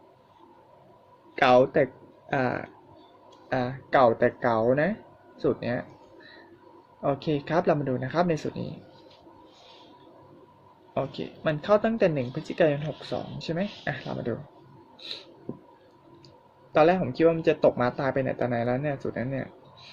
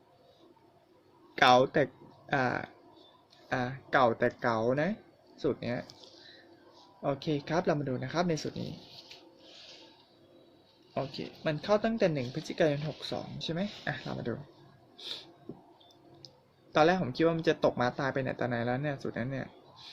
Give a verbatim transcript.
เก่าแต่อ่าอ่าเก่าแต่เก่านะสูตรเนี้ยโอเคครับเรามาดูนะครับในสูตรนี้โอเคมันเข้าตั้งแต่หนึ่งพฤศจิกายนหกสองใช่ไหมอ่ะเรามาดูตอนแรกผมคิดว่ามันจะตกมาตายไปไหนตอนไหนแล้วเนี่ยสูตรนั้นเนี่ย